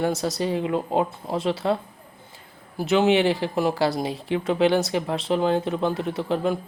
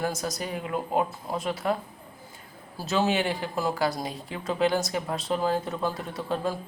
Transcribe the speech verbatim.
Balance আছে এগুলো অযথা জমিয়ে রেখে কোনো কাজ নেই। ক্রিপ্টো ব্যালেন্সকে ভার্চুয়াল মানিতে রূপান্তরিত করবেন